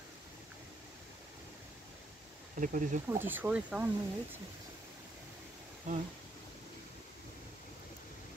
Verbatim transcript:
Kijk wat die zo. Oh, die school heeft wel een mooi uitzicht. Ja.